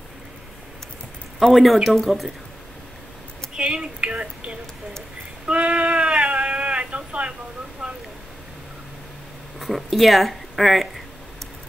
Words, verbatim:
Oh wait, no, don't go up there. Can't even go, get up there. Wait, wait, wait, wait, wait, don't fireball, don't fireball. Yeah, alright.